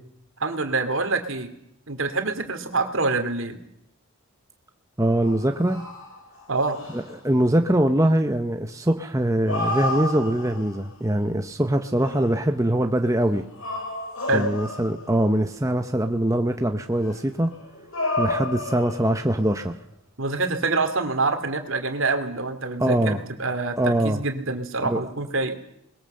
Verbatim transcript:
الحمد لله. بقول لك ايه، انت بتحب تذاكر الصبح اكتر ولا بالليل؟ اه، المذاكرة. اه. المذاكرة والله يعني الصبح آه، ليها ميزة وبالليل ليها ميزة. يعني الصبح بصراحة أنا بحب اللي هو البدري قوي. حلو. يعني مثلا اه من الساعة مثلا قبل ما النهار ما يطلع بشوية بسيطة لحد الساعة مثلا عشرة حداشر. مذاكره الفجر اصلا انا عارف ان هي بتبقى جميله قوي، لو انت بتذاكر اه بتبقى تركيز اه جدا الصراحه ب- وتكون فايق.